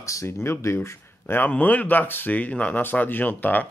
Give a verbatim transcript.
Darkseid, meu Deus. A mãe do Darkseid na, na sala de jantar.